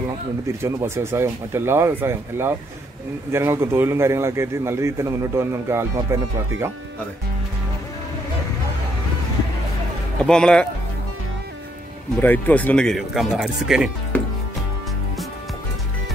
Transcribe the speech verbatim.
വീണ്ടും തിരിച്ചു വന്ന് ബസ് വ്യവസായവും മറ്റെല്ലാ വ്യവസായവും എല്ലാ ജനങ്ങൾക്കും തൊഴിലും കാര്യങ്ങളൊക്കെ ആയിട്ട് നല്ല രീതിയിൽ തന്നെ മുന്നോട്ട് വന്ന് നമുക്ക് ആത്മാർത്ഥ തന്നെ പ്രാർത്ഥിക്കാം. അതെ. അപ്പോൾ നമ്മളെ ബ്രൈറ്റ് ബസ്സിലൊന്ന് കയറി വെക്കാം. നമ്മുടെ അരിസുക്കനെ